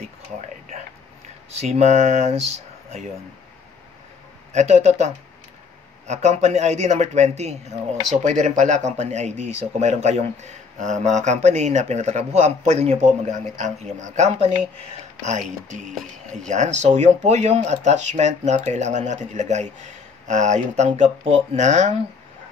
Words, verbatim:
card. Siemens, ayun. Ito, ito, ito. Uh, company I D number twenty. Uh, so, pwede rin pala company I D. So, kung mayroon kayong uh, mga company na pinagtatrabuhan, pwede nyo po magamit ang inyong mga company I D. Ayan. So, yung po yung attachment na kailangan natin ilagay. Uh, yung tanggap po ng